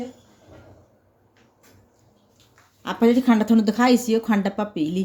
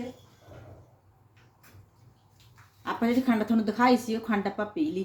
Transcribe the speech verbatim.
ਆਪਾਂ ਜਿਹੜੀ ਖੰਡ ਤੁਹਾਨੂੰ ਦਿਖਾਈ ਸੀ ਉਹ ਖੰਡ ਆਪਾਂ ਪੀ ਲਈ।